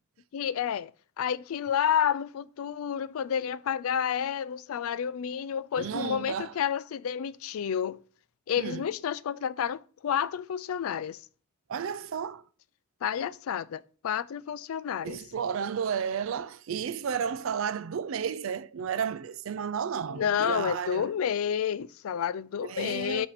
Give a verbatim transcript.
Que é, aí que lá no futuro poderia pagar ela o salário mínimo, pois no momento que ela se demitiu, eles no Hum, instante contrataram quatro funcionárias. olha só, Palhaçada, quatro funcionárias. explorando ela. E isso era um salário do mês, é? Não era semanal, não, Não, é diário. do mês, salário do Meu mês.